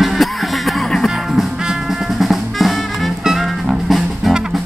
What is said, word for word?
(no speech)